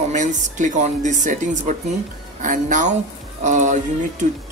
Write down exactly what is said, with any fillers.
performance, click on the settings button, and now uh, you need to